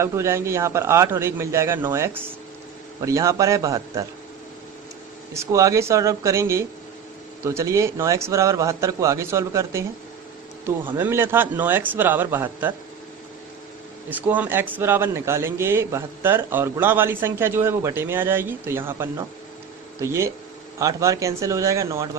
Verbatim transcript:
Out हो जाएंगे। यहाँ पर आठ और एक मिल जाएगा नौ एक्स और यहाँ पर है बहत्तर। इसको आगे सॉल्व आउट करेंगे तो चलिए नौ एक्स बराबर बहत्तर को आगे सॉल्व करते हैं। तो हमें मिला था नौ एक्स बराबर बहत्तर, इसको हम x बराबर निकालेंगे बहत्तर और गुणा वाली संख्या जो है वो बटे में आ जाएगी, तो यहाँ पर नौ, तो ये आठ बार कैंसिल हो जाएगा, नौ आठ बार